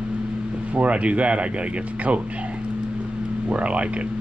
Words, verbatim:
Before I do that, I gotta get the coat where I like it.